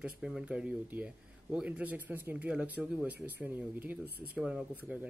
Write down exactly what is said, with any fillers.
Interest payment कर रही होती है, वो इंटरेस्ट एक्सपेंस की एंट्री अलग से होगी, वो इसमें नहीं होगी, ठीक है। तो इसके बारे में आपको फिक्र करना